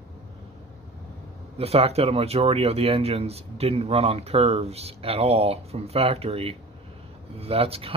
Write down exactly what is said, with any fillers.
The fact that a majority of the engines didn't run on curves at all from factory, that's